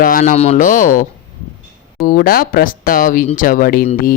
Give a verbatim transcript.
పురాణములో కూడా ప్రస్తావించబడింది.